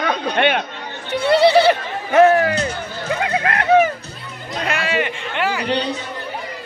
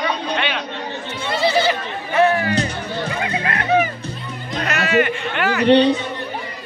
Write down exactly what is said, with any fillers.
Hey!